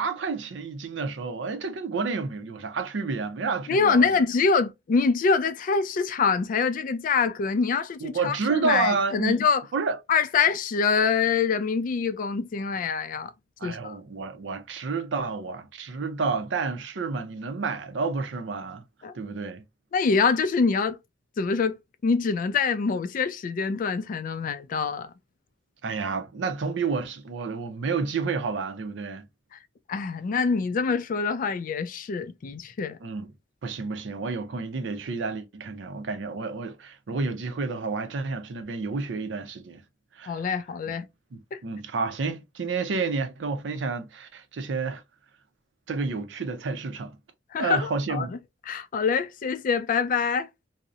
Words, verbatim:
八块钱一斤的时候，哎，这跟国内有没有有啥区别啊？没啥区别。没有，那个只有你只有在菜市场才有这个价格，你要是去超市买，啊、可能就不是二三十人民币一公斤了呀，要。哎呦，我我知道，我知道，但是嘛，你能买到不是吗？对不对？那也要就是你要怎么说？你只能在某些时间段才能买到啊。哎呀，那总比我是我我没有机会好吧，对不对？哎，那你这么说的话也是，的确。嗯，不行不行，我有空一定得去意大利看看。我感觉我我如果有机会的话，我还真想去那边游学一段时间。好嘞好嘞。嗯，好，行，今天谢谢你跟我分享这些这个有趣的菜市场，嗯，好羡慕。好嘞，谢谢，拜拜。